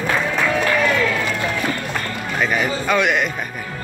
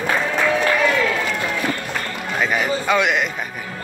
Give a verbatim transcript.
Thầy thầy, oh,